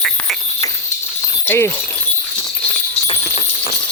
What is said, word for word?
Hey.